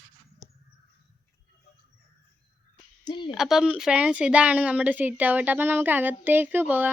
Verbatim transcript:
അപ്പം ഫ്രണ്ട്സ്, ഇതാണ് നമ്മുടെ സിറ്റ് ഔട്ട്. അപ്പം നമുക്ക് അകത്തേക്ക് പോകാം.